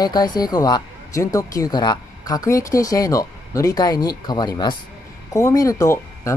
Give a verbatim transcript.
正解成功は準特急から各駅停車への乗り換えに変わります。こう見ると